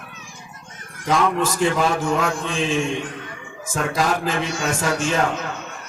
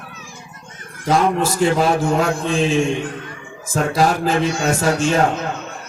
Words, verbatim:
काम उसके बाद हुआ कि सरकार ने भी पैसा दिया